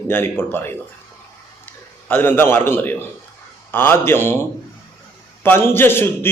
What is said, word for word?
ഞാനിപ്പോൾ പറയുന്നത്. അതിനെന്താ മാർഗം എന്നറിയോ? ആദ്യം പഞ്ചശുദ്ധി